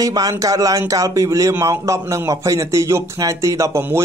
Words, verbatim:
banการลานการปีเวลีมองดอบหนึ่งมาเพย์นาทียุบไงตีดอกประมวย